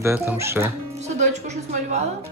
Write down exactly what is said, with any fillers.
Де там ще? В садочку щось малювала?